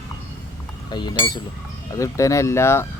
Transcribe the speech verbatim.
കയ്യിൻ്റെ ആവശ്യമുള്ളൂ. അത് ഇട്ടതിന് എല്ലാ